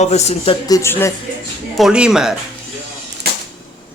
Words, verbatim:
syntetyczny polimer.